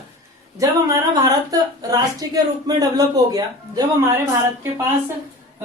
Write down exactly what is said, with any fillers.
जब हमारा भारत राष्ट्र के रूप में डेवलप हो गया, जब हमारे भारत के पास